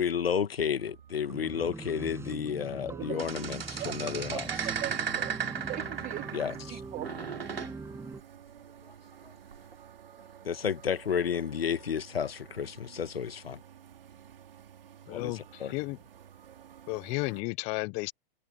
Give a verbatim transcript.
relocated. They relocated the uh, the ornaments to another house. Yes. That's like decorating the atheist house for Christmas. That's always fun. Well, here, well, here in Utah, they